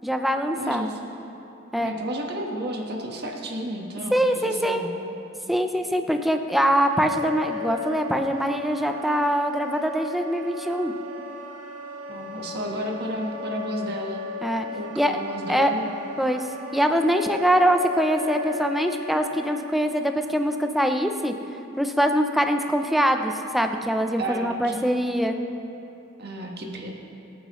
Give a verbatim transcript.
Já vai lançar. É. Então ela já gravou, já tá tudo certinho. Então... Sim, sim, sim. Sim, sim, sim. Porque a parte da... Igual eu falei, a parte da Marília já tá gravada desde dois mil e vinte e um. Só agora por a voz dela. É. E a, é, pois. E elas nem chegaram a se conhecer pessoalmente, porque elas queriam se conhecer depois que a música saísse, para os fãs não ficarem desconfiados, sabe? Que elas iam fazer uma parceria. Ah, que pena.